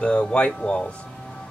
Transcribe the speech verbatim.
The white walls.